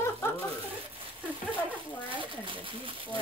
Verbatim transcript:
Word. Like laughing, but he's